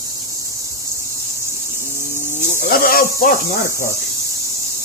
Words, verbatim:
eleven, oh fuck, nine o'clock.